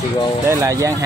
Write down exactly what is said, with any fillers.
Đây là gian hàng